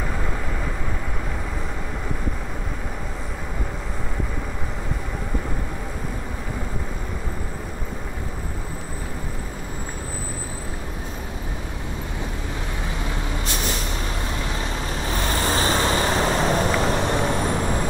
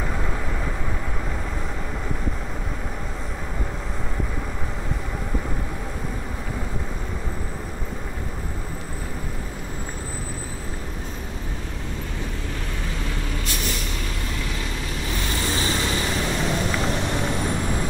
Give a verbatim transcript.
(no speech)